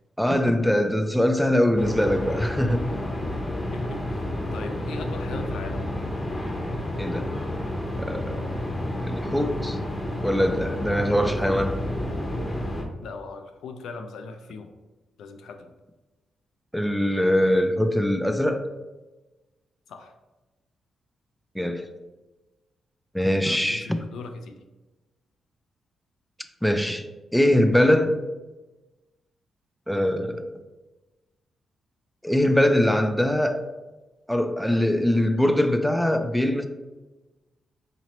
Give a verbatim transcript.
آه، ده أنت ده سؤال سهل أوي بالنسبة لك بقى. طيب ايه اكبر حيوان في العالم؟ إيه ده؟ آه، الحوت ولا ده ده ما يعتبرش حيوان؟ لا هو الحوت فعلا، بس أنهي واحد فيهم لازم تحدد. ال- الحوت الأزرق. صح. جامد. ماشي. ماشي. دورك يا سيدي. ماشي. إيه البلد آه، إيه البلد اللي عندها أر- اللي اللي البوردر بتاعها بيلمس